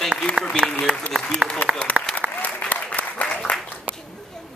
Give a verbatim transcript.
Thank you for being here for this beautiful film.